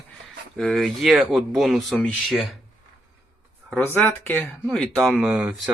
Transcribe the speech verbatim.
Є от бонусом іще розетки, ну і там вся